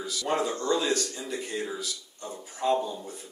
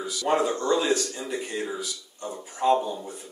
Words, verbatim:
One of the earliest indicators of a problem with the